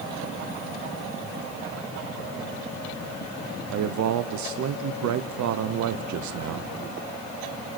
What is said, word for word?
I evolved a slightly bright thought on life just now.